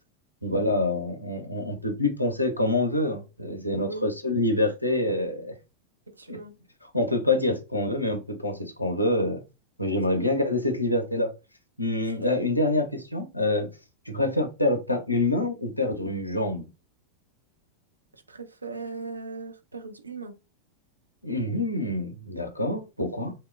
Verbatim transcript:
Voilà, on on on peut plus penser comme on veut, hein. C'est c'est notre Oui, seule liberté, heu, effectivement. on peut pas dire ce qu'on veut, mais on peut penser ce qu'on veut, heu, moi j'aimerais bien garder cette liberté-là. Mmh, heu, une dernière question, heu, tu préfères perdre ta une main ou perdre une jambe? Je préfère perdre une main. Mmh mh. D'accord, pourquoi?